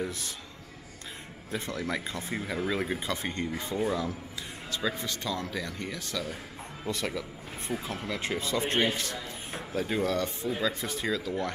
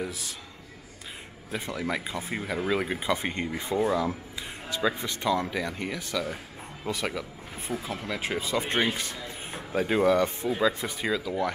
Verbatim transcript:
Definitely make coffee. We had a really good coffee here before. Um, it's breakfast time down here, so we've also got full complimentary of soft drinks. They do a full breakfast here at the White